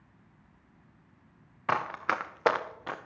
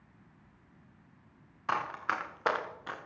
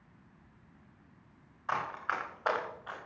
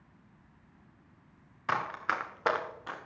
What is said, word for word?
(no speech)